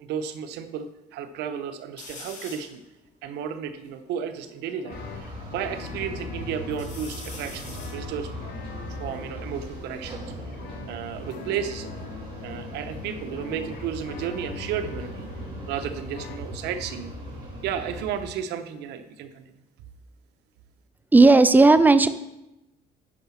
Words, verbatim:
Those sim- simple help travelers understand how tradition and modernity you know, coexist in daily life. By experiencing India beyond tourist attractions, visitors form you know, emotional connections uh, with places uh, and, and people, you know, making tourism a journey of shared humanity rather than just you know, sightseeing. Yeah, if you want to say something, yeah, you can continue. Yes, you have mentioned